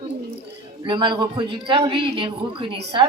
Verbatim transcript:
Le mâle reproducteur, lui, il est reconnaissable.